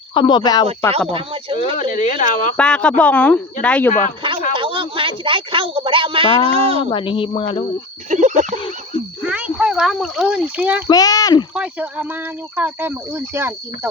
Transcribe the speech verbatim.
ข้าวบดไปเอาปลากระป๋องปลากระป๋องได้อยู่บ่เข้าเตาออกมาจะได้เข้าก็บ่ได้เอามาเนาะบัดนี้หิบมือลูกให้ค่อยว่ามืออื่นเสียแม่นค่อยเสือเอามาอยู่ข้าวแต่มืออื่นเสียกินต่อ